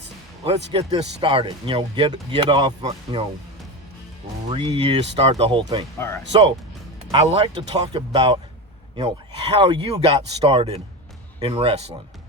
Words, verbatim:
let's get this started. You know, get get off. You know, restart the whole thing. All right. So, I like to talk about, you know, how you got started in wrestling.